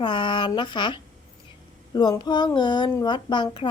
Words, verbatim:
คลานนะคะหลวงพ่อเงินวัดบางคลาน